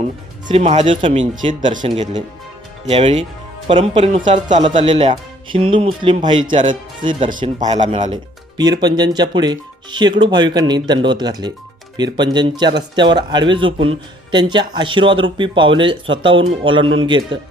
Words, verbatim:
श्री महादेव स्वामींचे दर्शन घेतले। यावेळी परंपरेनुसार चालत आलेल्या हिंदू मुस्लिम भाईचाऱ्याचे दर्शन पाहायला मिळाले। पीरपंजनच्या पुढे शेकडो भाविकांनी दंडवत घातले। पीरपंजनच्या रस्त्यावर आडवे झोपून त्यांच्या आशीर्वादरूपी पावले स्वतःहून ओलांडून घेत